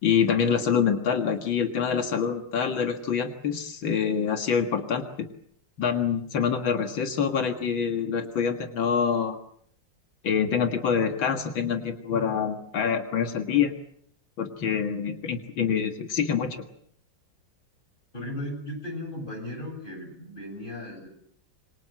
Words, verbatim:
y también la salud mental. Aquí el tema de la salud mental de los estudiantes eh, ha sido importante. Dan semanas de receso para que los estudiantes no eh, tengan tiempo de descanso, tengan tiempo para, para ponerse al día, porque eh, se exige mucho. Por ejemplo, yo yo tenía un compañero que venía